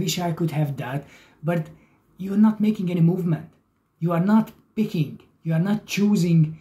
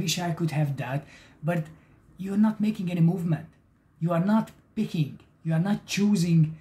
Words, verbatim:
wish I could have that, but you're not making any movement. You are not picking. You are not choosing